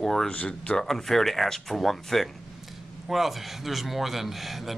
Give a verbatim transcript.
Or is it uh, unfair to ask for one thing? Well, there's more than, than